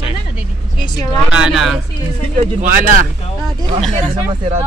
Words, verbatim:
Is your right? Kuha na. Kuha na.